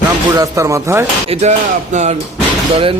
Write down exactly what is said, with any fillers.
রামপুর রাস্তার মাথায়। এটা আপনার ধরেন